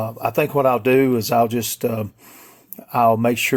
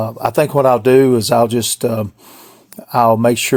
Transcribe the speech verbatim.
Uh, I think what I'll do is I'll just uh, I'll make sure